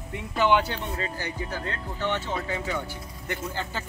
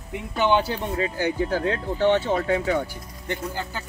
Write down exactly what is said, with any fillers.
পিঙ্কটাও আছে এবং রেড যেটা রেড ওটাও আছে, অল টাইমটাও আছে। দেখুন একটা